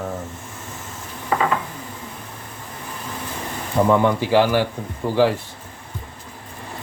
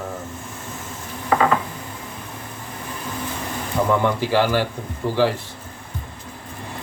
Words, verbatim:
Mamamantikaan na ito guys.